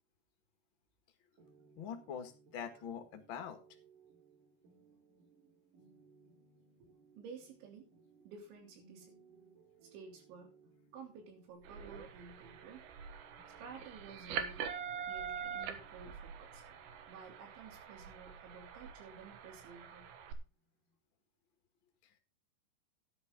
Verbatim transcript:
What was that war about? Basically, different cities, states were competing for power and control. Sparta was very military, military focused, while Athens was more about cultural democracy and power.